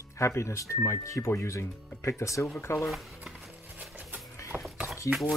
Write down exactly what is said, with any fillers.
happiness to my keyboard using. I picked a silver color keyboard.